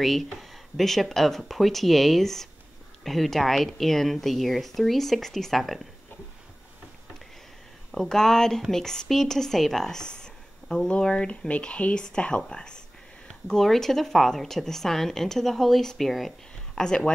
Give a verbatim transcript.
Bishop of Poitiers, who died in the year three sixty-seven. O God, make speed to save us. O Lord, make haste to help us. Glory to the Father, to the Son, and to the Holy Spirit, as it was